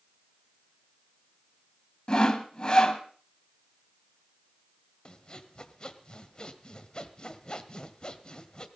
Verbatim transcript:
(no speech)